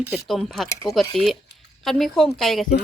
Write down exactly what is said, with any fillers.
เป็นต้มผักปกติคันมีโครงไก่ก็สิ